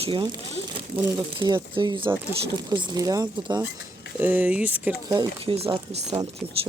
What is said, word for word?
geçiyor. Bunun da fiyatı yüz altmış dokuz lira. Bu da yüz kırka iki yüz altmış santim.